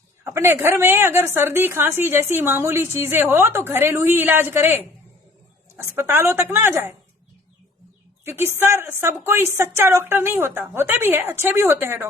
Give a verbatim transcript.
अपने घर में अगर सर्दी खांसी जैसी मामूली चीजें हो तो घरेलू ही इलाज करे, अस्पतालों तक ना जाए, क्योंकि सर सब कोई सच्चा डॉक्टर नहीं होता। होते भी है, अच्छे भी होते हैं डॉक्टर।